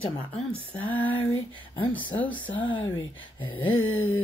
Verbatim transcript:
I'm sorry. I'm so sorry.